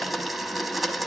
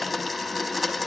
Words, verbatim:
(no speech)